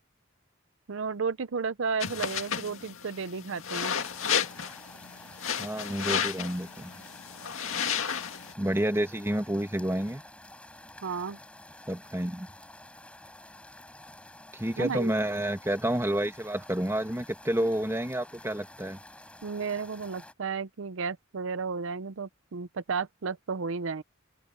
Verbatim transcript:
रो रोटी थोड़ा-सा ऐसा लगेगा कि रोटी तो डेली खाते हैं। हाँ, नहीं रोटी रहने देते हैं। बढ़िया देसी घी में पूरी सिखवाएंगे, हाँ, सब खाएंगे। ठीक है है, ना? तो मैं कहता हूँ हलवाई से बात करूंगा आज मैं। कितने लोग हो जाएंगे आपको क्या लगता है? मेरे को तो लगता है कि गैस वगैरह हो जाएंगे तो पचास प्लस तो हो ही जाएंगे।